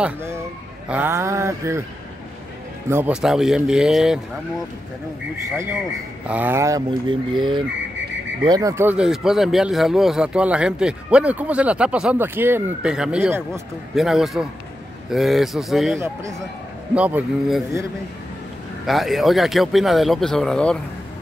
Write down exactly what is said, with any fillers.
Ah, que... No, pues está bien, bien. Vamos, tenemos muchos años. Ah, muy bien, bien. Bueno, entonces después de enviarle saludos a toda la gente. Bueno, ¿y cómo se la está pasando aquí en Penjamillo? Bien a gusto. Bien a gusto. Eso sí. ¿Cuál es la presa? No, pues... Ah, oiga, ¿qué opina de López Obrador?